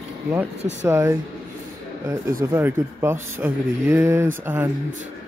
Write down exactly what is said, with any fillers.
I'd like to say uh, there's a very good bus over the years, and